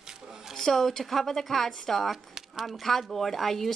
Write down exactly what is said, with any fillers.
So to cover the cardstock, um, cardboard, I use